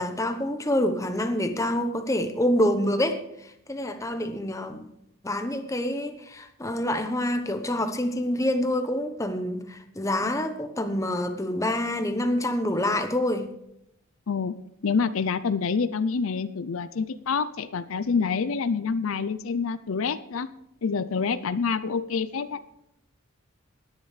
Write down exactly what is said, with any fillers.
là tao cũng chưa đủ khả năng để tao có thể ôm đồm được ấy. Thế nên là tao định ờ, bán những cái ờ, loại hoa kiểu cho học sinh sinh viên thôi, cũng tầm giá cũng tầm ờ, từ ba đến năm trăm đổ lại thôi. Ồ, nếu mà cái giá tầm đấy thì tao nghĩ mày nên thử ờ, trên TikTok chạy quảng cáo trên đấy, với lại mình đăng bài lên trên uh, Threads nữa. Bây giờ Threads bán hoa cũng ok phết đấy.